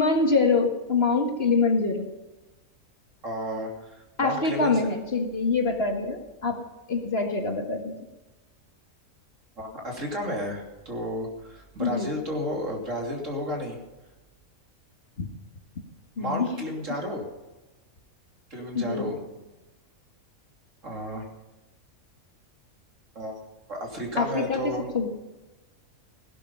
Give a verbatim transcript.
Kilimanjaro, mount Kilimanjaro आ, mount Africa में है। Kilimanjaro चलिए ये बता दिया। आप एग्जैक्ट जगह बता दीजिए। आ, अफ्रीका में है तो जी। ब्राजील तो हो ब्राजील तो होगा नहीं। माउंट नहीं। किलिमंजारो जी। किलिमंजारो आ, आ, अफ्रीका में है अफ्रीका तो के सबसे